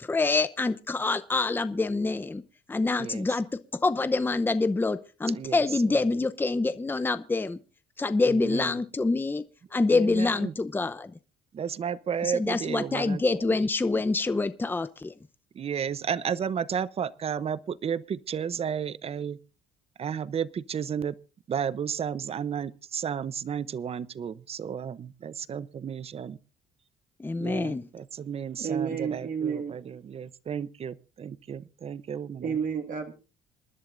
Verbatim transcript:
pray and call all of them name and ask yes. God to cover them under the blood and yes. tell the devil you can't get none of them because they belong to me and they Amen. belong to God. That's my prayer. So that's what I get when she when she were talking. Yes, and as a matter of fact, um, I put their pictures. I I I have their pictures in the Bible, Psalms and Psalms ninety-one too. So um, that's confirmation. Amen. Yeah, that's the main psalm that I pray over them. Yes, thank you, thank you, thank you, woman. Amen. God